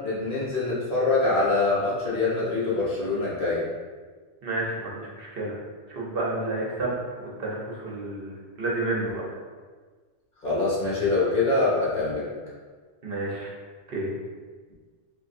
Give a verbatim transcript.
ننزل نتفرج على ماتش ريال مدريد وبرشلونة الجاي. ماشي، ما عنديش مشكلة. شوف بقى مين اللي هيكسب والتنافس والذي منه بقى. خلاص ماشي، لو كده ابقى اكلمك. ماشي. اوكي.